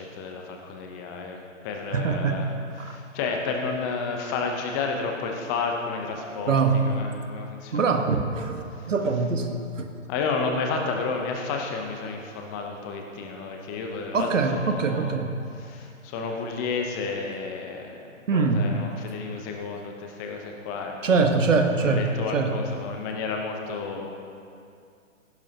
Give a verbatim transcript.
della falconeria, eh, per, cioè, per non far agitare troppo il falco nei trasporti. Bravo. Come, come funziona? Bravo. Esattamente, sì. Ah, io non l'ho mai fatta, però mi affascina e mi sono informato un pochettino, perché io ok, ok, ok. Sono pugliese, mm. Federico secondo, tutte queste cose qua. Certo, certo, certo. Ho letto qualcosa, certo. In maniera molto